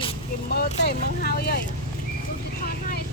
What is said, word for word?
กินเมื่อเต้มึงเฮาใหญ่